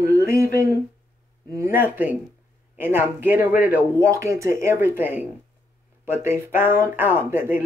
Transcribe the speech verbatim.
leaving nothing, and I'm getting ready to walk into everything. But they found out that they